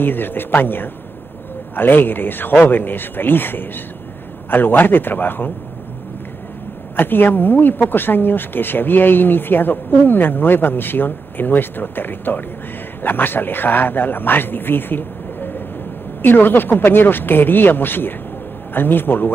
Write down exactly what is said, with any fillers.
Y desde España, alegres, jóvenes, felices, al lugar de trabajo, hacía muy pocos años que se había iniciado una nueva misión en nuestro territorio, la más alejada, la más difícil, y los dos compañeros queríamos ir al mismo lugar.